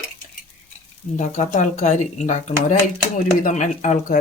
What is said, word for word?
ഉണ്ടാക്കാത്ത ആൾക്കാർ ഉണ്ടാക്കണവരായിരിക്കും ഒരുവിധം ആൾക്കാർ